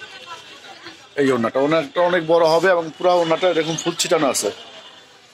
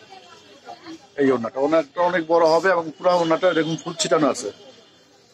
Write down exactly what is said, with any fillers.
এই ওড়নাটা, ওড়নাটা অনেক বড় হবে এবং পুরো ওড়নাটা এরকম ফুল ছিটানো আছে।